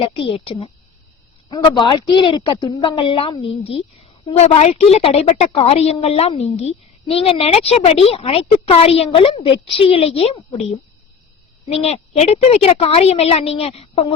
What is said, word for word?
விளக்கு ஏற்றுங்க. உங்க வாழ்க்கையில இருக்க துன்பங்கள் எல்லாம் நீங்கி, உங்க வாழ்க்கையில தடைப்பட்ட காரியங்கள்லாம் நீங்கி, நீங்க நினைச்சபடி அனைத்து காரியங்களும் வெற்றியிலேயே முடியும். நீங்க எடுத்து வைக்கிற காரியம் எல்லாம், நீங்க உங்க